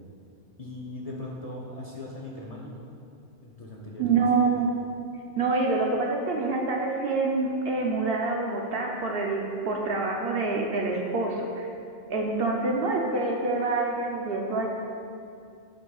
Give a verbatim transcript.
¿Y de pronto has ido a San Intermani en tus anteriores paseos? No, no he ido. Lo que pasa es que mi hija está recién eh, mudada a Bogotá por el, por trabajo de, del esposo. Entonces, no es que lleva años y eso